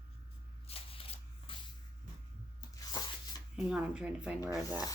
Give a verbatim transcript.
Hang on, I'm trying to find where I was at.